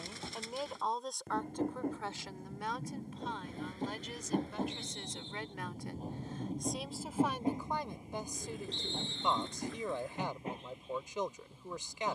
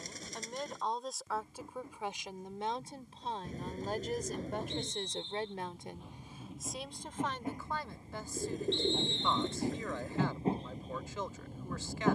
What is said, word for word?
Amid all this Arctic repression, the mountain pine on ledges and buttresses of Red Mountain seems to find the climate best suited to it. Thoughts here I had about my poor children, who were scattered